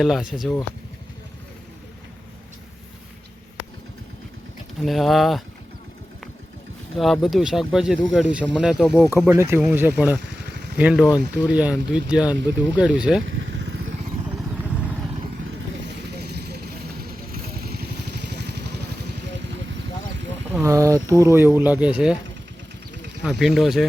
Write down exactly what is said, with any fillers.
પેલા છે જુઓ, અને આ આ બધું શાકભાજી જ ઉગાડ્યું છે. મને તો બહુ ખબર નથી શું છે, પણ ભીંડોન, તુરિયાન, દૂધિયાન બધું ઉગાડ્યું છે. તુરો એવું લાગે છે. આ ભીંડો છે.